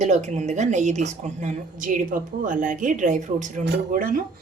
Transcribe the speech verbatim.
ఇందులోకి ముందుగా నెయ్యి తీసుకుంటున్నాను. జీడిపప్పు అలాగే డ్రై ఫ్రూట్స్ రెండు కూడాను